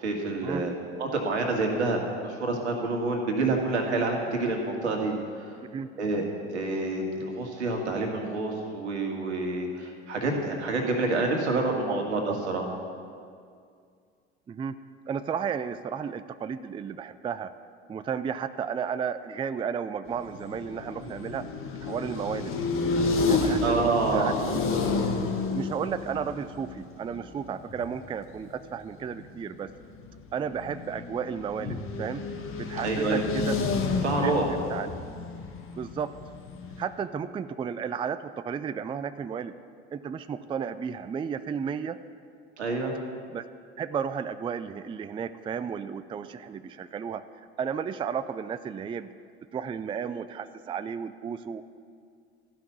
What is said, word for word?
في في إمم. ال مناطق معيّنة زي الدهب، مشهورة اسمها الblue hole بييجي لها كل أنحاء العالم بتيجي للمنطقة دي، اهم. آآ آآ الغوص فيها وتعليم الغوص و وحاجات يعني حاجات جميلة ج أنا نفسي أجرّب الموضوع ده الصراحة. اهم. أنا الصراحة يعني الصراحة ال التقاليد ال اللي باحبها ومهتم بيها حتى أنا أنا غاوي أنا ومجموعة من زمايلي إن إحنا نروح نعملها، حوار الموالد. يعني آه. مش هاقول لك أنا راجل صوفي، أنا مش صوفي على فكرة، أنا ممكن أكون أتفه من كده بكتير، بس أنا باحب أجواء الموالد فاهم؟ أيوه، بتحسسك أيوه. كده فيها روح. إن أنت عايش بالضبط. حتى أنت ممكن تكون ال العادات والتقاليد اللي بيعملوها هناك في الموالد، أنت مش مقتنع بيها مِيّة في المِيّة أيوه. بس باحب أروح الأجواء اللي ه اللي هناك فاهم؟ وال والتواشيح اللي بيشغّلوها، أنا ما ليش علاقة بالناس اللي هي بتروح للمقام وتحسِّس عليه وتبوسه.